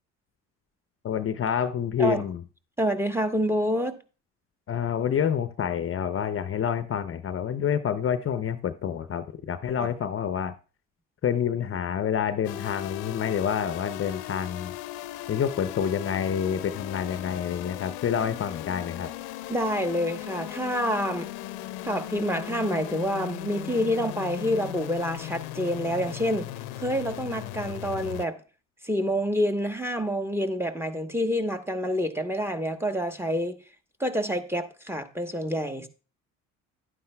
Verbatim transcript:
สวัสดีครับคุณสวัสพิมพ์สวัสดีค่ะคุณโบ๊ทอ่าวันนี้ก็สงสัยแบบว่าอยากให้เล่าให้ฟังหน่อยครับแบบว่าด้วยความที่ว่าช่วงนี้ฝนตกอะครับอยากให้เล่าให้ฟังว่าแบบว่าเคยมีปัญหาเวลาเดินทางอะไรนี้ไหมหรือว่าแบบว่าเดินทางในช่วงฝนตกยังไงไปทำงานยังไงอะไรเงี้ยครับช่วยเล่าให้ฟังหน่อยได้ไหมครับได้เลยค่ะถ้าค่ะพิมพ์มาถ้าหมายถึงว่ามีที่ที่ต้องไปที่ระบุเวลาชัดเจนแล้วอย่างเช่นเฮ้ยเราต้องนัดกันตอนแบบสี่โมงเย็นห้าโมงเย็นแบบหมายถึงที่ที่นัดกันมันเลทกันไม่ได้แบบเนี้ยก็จะใช้ก็จะใช้แก๊ปค่ะเป็นส่วนใหญ่